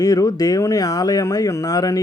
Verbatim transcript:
మీరు దేవుని ఆలయమై ఉన్నారని